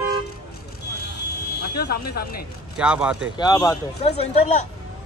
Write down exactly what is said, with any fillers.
सामने सामने। क्या बात है, क्या बात है। सेंटर ला।